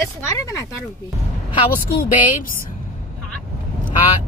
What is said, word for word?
It's lighter than I thought it would be. How was school, babes? Hot. Hot.